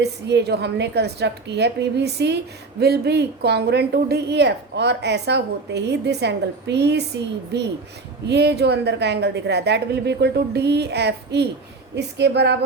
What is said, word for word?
इस ये जो हमने कंस्ट्रक्ट की है P B C will be congruent to D E F, और ऐसा होते ही this angle P C B, ये जो अंदर का एंगल दिख रहा है that will be equal to D F E, इसके बराबर